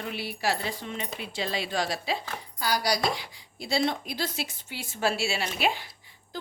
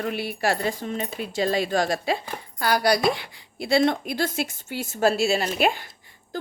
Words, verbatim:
Leak ಆದರೆ ಸುಮ್ಮನೆ ಫ್ರಿಜ್ಜೆಲ್ಲ ಇದು ಆಗುತ್ತೆ. ಹಾಗಾಗಿ ಇದನ್ನು ಇದು ಸಿಕ್ಸ್ ಪೀಸ್ ಬಂದಿದೆ ನನಗೆ.